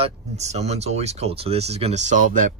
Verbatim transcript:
and someone's always cold. So this is going to solve that